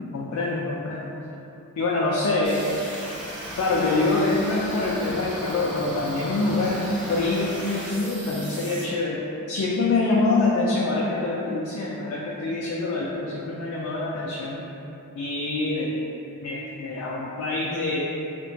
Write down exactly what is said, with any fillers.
Comprendo, comprendo. Y bueno, no sé, claro, yo digo que esto es por el tema del color, pero también un lugar muy frío, también sería chévere. Siempre me ha llamado la atención, ahora que te lo estoy diciendo, ahora que estoy diciendo lo del frío, siempre me ha llamado la atención ir este, a un país de